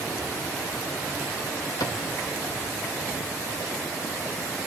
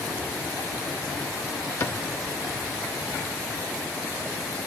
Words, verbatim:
(no speech)